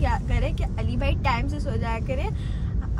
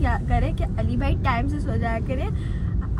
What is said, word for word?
क्या करें कि अली भाई टाइम से सो जाया करें,